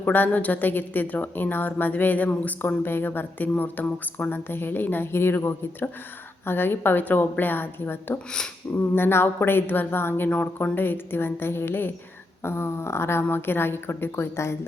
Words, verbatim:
ಕೂಡ ಜೊತೆಗಿರ್ತಿದ್ರು. ಇನ್ನು ಅವ್ರ ಮದುವೆ ಇದೆ, ಮುಗಿಸ್ಕೊಂಡು ಬೇಗ ಬರ್ತೀನಿ ಮುಹೂರ್ತ ಮುಗಿಸ್ಕೊಂಡು ಅಂತ ಹೇಳಿ ಇನ್ನು ಹಿರಿಯರಿಗೆ ಹೋಗಿದ್ರು. ಹಾಗಾಗಿ ಪವಿತ್ರ ಒಬ್ಬಳೇ ಆದ್ಲಿ ಇವತ್ತು. ನಾವು ಕೂಡ ಇದ್ವಲ್ವ, ಹಂಗೆ ನೋಡಿಕೊಂಡೇ ಇರ್ತೀವಿ ಅಂತ ಹೇಳಿ ಆರಾಮಾಗಿ ರಾಗಿ ಕಡ್ಡಿ ಕೊಯ್ತಾ ಇದ್ಲು.